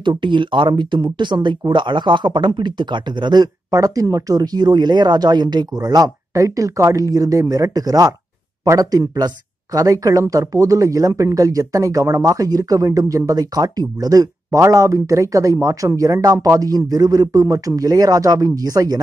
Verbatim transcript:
தொட்டியில் ஆரம்பித்து முட்டு சந்தை கூட அழகாக படம் பிடித்து காட்டுகிறது. படத்தின் மற்றொரு ஹீரோ இளையராஜா என்றே கூறலாம். டைட்டில் கார்டில் இருந்தே மிரட்டுகிறார். படத்தின் பிளஸ் கதைக்களம் தற்போதுள்ள இளம் பெண்கள் எத்தனை கவனமாக இருக்க வேண்டும் என்பதை காட்டியுள்ளது. பாலாவின் திரைக்கதை மாற்றம், இரண்டாம் பாதியின் விறுவிறுப்பு மற்றும் இளையராஜாவின் இசை என